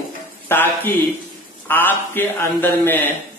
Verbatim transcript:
ताकि आपके अंदर में